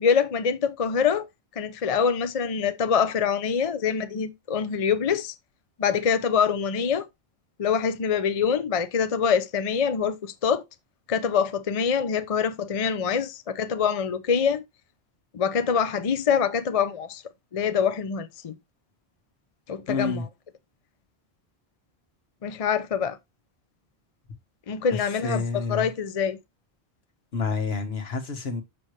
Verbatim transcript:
بيقولك مدينة القاهرة كانت في الأول مثلا طبقة فرعونية زي مدينة أنهليوبلس، بعد كده طبقة رومانية اللي هو حصن بابليون، بعد كده طبقة إسلامية اللي هو الفسطاط، كده طبقة فاطمية اللي هي القاهرة الفاطمية المعز، بعد كده طبقة مملوكية، وبعد كده طبقة حديثة، بعد كده طبقة معاصرة اللي هي ضواحي المهندسين والتجمع امم وكده. مش عارفة بقى ممكن بس نعملها بخرايط ازاي. ما يعني حاسس ان